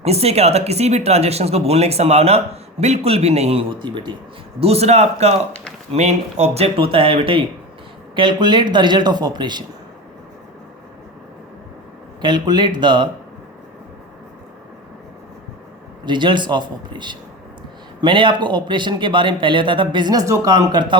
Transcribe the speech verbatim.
इससे क्या होता है, किसी भी ट्रांजैक्शन को भूलने की संभावना बिल्कुल भी नहीं होती बेटे। दूसरा आपका मेन ऑब्जेक्ट होता है बेटे calculate the result of operation, calculate the results of operation. मैंने आपको ऑपरेशन के बारे में पहले बताया था, बिजनेस जो काम करता